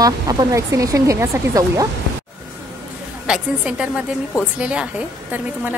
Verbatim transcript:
आपण वॅक्सिनेशन घेण्यासाठी जाऊया। वॅक्सिन सेंटरमध्ये मी पोहोचलेले आहे, तर मी तुम्हाला